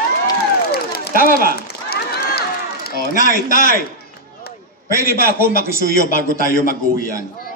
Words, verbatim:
Tama ba? Oh, Nay, Tay, pwede ba ako makisuyo bago tayo mag-uwian?